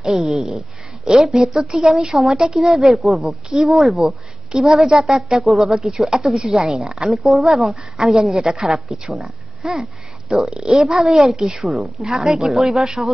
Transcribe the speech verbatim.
এই এর ভেতর থেকে আমি সময়টা কিভাবে বের করব, কি বলবো, কিভাবে যাতায়াতটা করবো বা কিছু এত কিছু জানি না, আমি করবো এবং আমি জানি যেটা খারাপ কিছু না। হ্যাঁ, তো এভাবেই আর কি শুরু। ঢাকায় কি পরিবার সহ